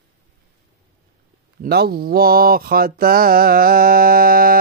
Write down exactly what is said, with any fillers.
نضاختان